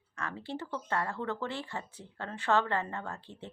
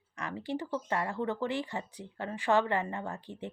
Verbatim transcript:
আমি কিন্তু খুব তাড়াহুড়ো করেই খাচ্ছি, কারণ সব রান্না বাকি।